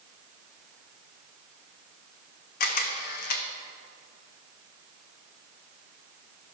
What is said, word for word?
(no speech)